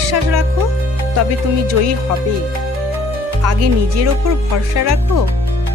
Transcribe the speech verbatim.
বিশ্বাস রাখো, তবে তুমি জয়ী হবে। আগে নিজের ওপর ভরসা রাখো,